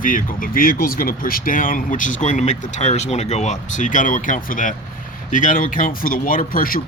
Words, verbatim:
vehicle. The vehicle's going to push down, which is going to make the tires want to go up. So you got to account for that. You got to account for the water pressure